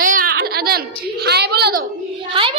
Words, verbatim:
আদান হাই বলে দাও হাই